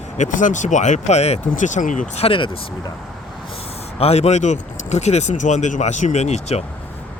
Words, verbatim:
에프 삼십오 알파의 동체 착륙 사례가 됐습니다. 아, 이번에도 그렇게 됐으면 좋았는데 좀 아쉬운 면이 있죠.